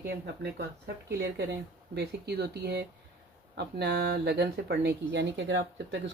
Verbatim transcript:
कि अपने concept clear करें। बेसिक चीज़ होती है अपना लगन से पढ़ने की, यानी कि अगर आप जब तक